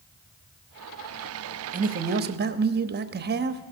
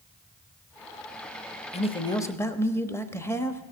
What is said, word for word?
Anything else about me you'd like to have?